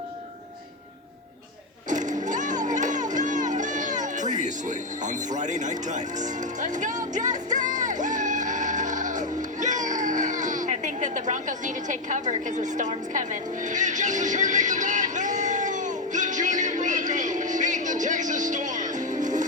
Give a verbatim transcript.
Previously on Friday Night Tights. Let's go, Justin! Woo! Yeah! I think that the Broncos need to take cover because the storm's coming. And Justin's trying to make the dive. No! The Junior Broncos beat the Texas Storm.